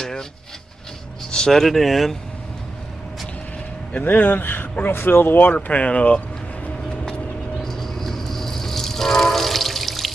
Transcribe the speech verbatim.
in, set it in, and then we're going to fill the water pan up.